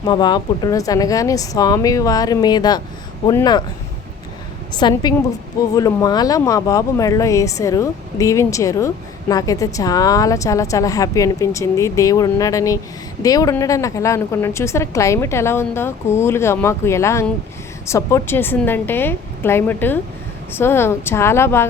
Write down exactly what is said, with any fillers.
మా బాబు పుట్టినరోజు అనగానే స్వామివారి మీద ఉన్న సన్పింగ్ పువ్వులు మాల మా బాబు మెడలో వేసారు, దీవించారు. నాకైతే చాలా చాలా చాలా హ్యాపీ అనిపించింది. దేవుడు ఉన్నాడని దేవుడు ఉన్నాడని నాకు ఎలా అనుకున్నాను. చూసారా క్లైమేట్ ఎలా ఉందో, కూల్గా మాకు ఎలా సపోర్ట్ చేసిందంటే క్లైమేట్. సో చాలా బాగా